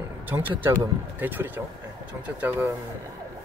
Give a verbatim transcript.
정책자금 대출이죠. 정책자금